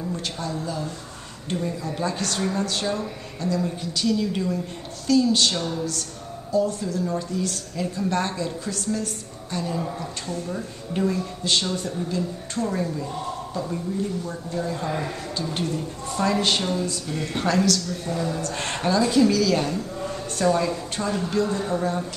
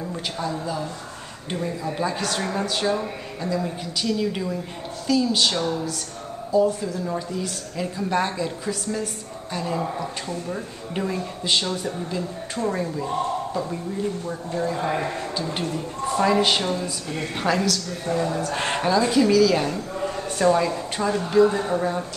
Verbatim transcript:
which I love, doing a Black History Month show, and then we continue doing theme shows all through the Northeast, and come back at Christmas and in October doing the shows that we've been touring with. But we really work very hard to do the finest shows for the finest performers. And I'm a comedian, so I try to build it around